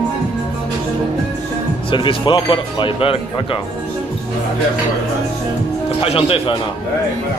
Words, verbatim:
سيرفيس بروبر، الله يبارك هكا. تبحاش نضيفها انا.